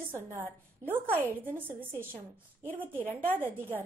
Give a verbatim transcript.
சொன்னார். லூக்கா எழுதின சுவிசேஷம் இருபத்தி இரண்டாவது அதிகாரம்